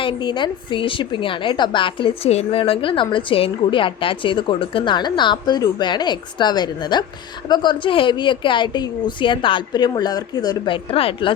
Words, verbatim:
Ninety nine free shipping ആണ് കേട്ടോ. ബാക്കിൽ ചെയിൻ വേണമെങ്കിൽ നമ്മൾ ചെയിൻ കൂടി അറ്റാച്ച് ചെയ്ത് കൊടുക്കുന്നതാണ്. നാൽപ്പത് രൂപയാണ് എക്സ്ട്രാ വരുന്നത്. അപ്പോൾ കുറച്ച് ഹെവിയൊക്കെ ആയിട്ട് യൂസ് ചെയ്യാൻ താല്പര്യമുള്ളവർക്ക് ഇതൊരു ബെറ്റർ ആയിട്ടുള്ള